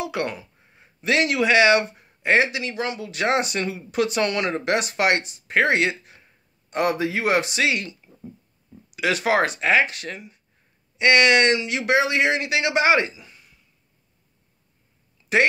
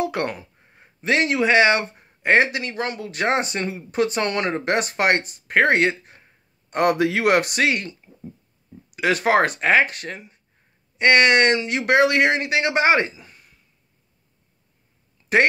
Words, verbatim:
on. Then you have Anthony Rumble Johnson, who puts on one of the best fights, period, of the U F C as far as action, and you barely hear anything about it.